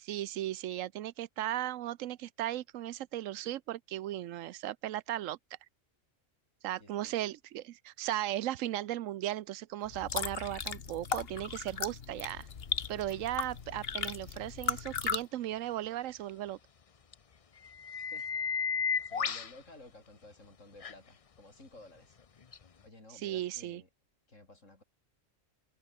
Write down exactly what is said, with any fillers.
Sí, sí, sí, ya tiene que estar, uno tiene que estar ahí con esa Taylor Swift porque, uy, no, esa pela está loca. O sea, Sí, cómo sí. se, o sea, es la final del mundial, entonces cómo se va a poner a robar tampoco, tiene que ser justa ya. Pero ella ap- apenas le ofrecen esos quinientos millones de bolívares se vuelve loca. Se vuelve loca, loca con todo ese montón de plata. Como cinco dólares. Oye, no, vieras Sí, sí. que, que me pasó una cosa.